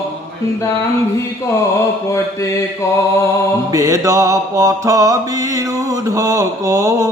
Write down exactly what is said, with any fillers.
দাম্ভিক প্ৰত্যেক বেদ পথ বিৰোধক